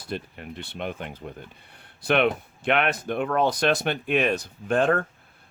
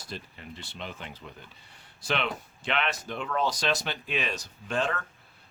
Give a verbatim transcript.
it and do some other things with it. So guys, the overall assessment is better.